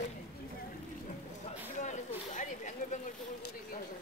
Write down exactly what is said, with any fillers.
집안에서 쌀이 뱅글뱅글 두글고 댕기는